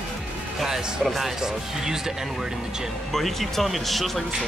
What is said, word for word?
Guys, guys, he used the N-word in the gym. Bro, he keep telling me to shush like this. So